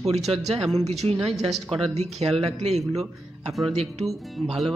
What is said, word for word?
পরিচর্যা এমন কিছুই নয়, জাস্ট কটার দিক খেয়াল রাখলে এগুলো আপনারা একটু ভালো